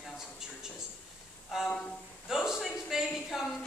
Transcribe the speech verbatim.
council churches. Um, those things may become